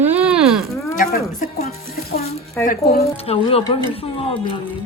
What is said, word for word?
음 약간 새콤 새콤 달콤. 야 우리가 벌써 수능하고 미안해.